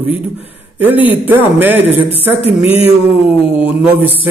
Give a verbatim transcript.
vídeo. Ele tem a média, gente, sete mil e novecentos